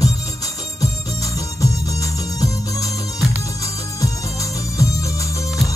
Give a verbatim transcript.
(no speech)